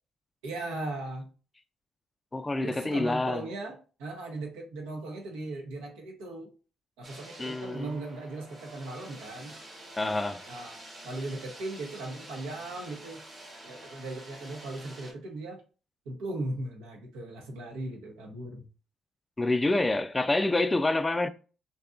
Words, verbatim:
Iya, Oh, kalau jadi dideketin suka hilang. nongkrongnya, ah, di deket di nongkrongnya itu di di raket itu. Nah, sosoknya itu kan memang Hmm. nggak nggak jelas kelihatan malam kan. Ah. Nah, kalau dideketin dia itu rambut panjang gitu. Ya, ya, ya, ya, kalau bisa dideketin dia cemplung, nah gitu langsung lari gitu kabur. Ngeri juga ya. Katanya juga itu kan apa namanya?